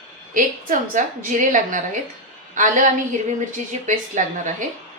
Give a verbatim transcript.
एक चमचा जिरे लागणार आहेत, आलं आणि हिरवी मिरचीची पेस्ट लागणार आहे,